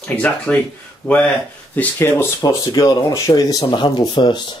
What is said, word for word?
exactly where this cable's supposed to go. I want to show you this on the handle first.